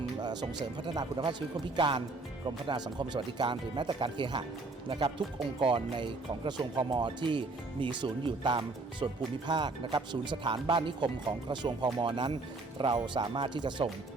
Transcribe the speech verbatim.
ส่งเสริมพัฒนาคุณภาพชีวิตคนพิการกรมพัฒนาสังคมสวัสดิการหรือแม้แต่การเคหะนะครับทุกองค์กรในของกระทรวงพม.ที่มีศูนย์อยู่ตามส่วนภูมิภาคนะครับศูนย์สถานบ้านนิคมของกระทรวงพม.นั้นเราสามารถที่จะส่ง